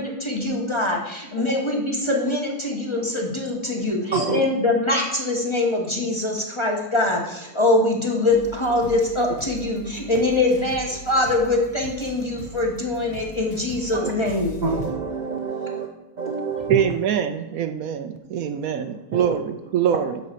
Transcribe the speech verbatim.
to you, God. May we be submitted to you and subdued to you in the matchless name of Jesus Christ, God. Oh, we do lift all this up to you. And in advance, Father, we're thanking you for doing it in Jesus' name. Amen. Amen. Amen. Glory. Glory.